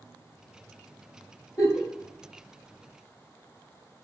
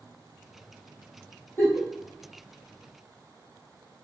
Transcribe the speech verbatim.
(no speech)